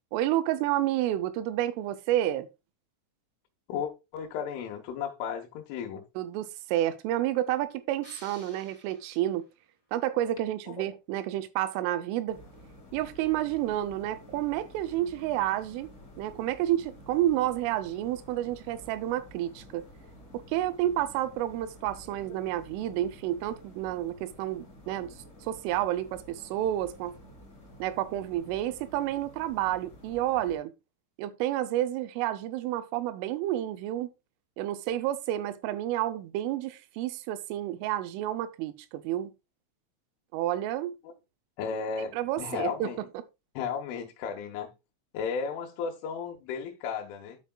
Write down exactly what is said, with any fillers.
Oi, Lucas, meu amigo, tudo bem com você? Oi, Karina, tudo na paz e contigo? Tudo certo. Meu amigo, eu estava aqui pensando, né, refletindo, tanta coisa que a gente vê, né, que a gente passa na vida, e eu fiquei imaginando, né, como é que a gente reage, né, como é que a gente, como nós reagimos quando a gente recebe uma crítica. Porque eu tenho passado por algumas situações na minha vida, enfim, tanto na, na questão, né, social ali com as pessoas, com a né, com a convivência e também no trabalho. E olha, eu tenho às vezes reagido de uma forma bem ruim, viu? Eu não sei você, mas para mim é algo bem difícil assim reagir a uma crítica, viu? Olha, tem É, para você. realmente, realmente, Karina, é uma situação delicada, né?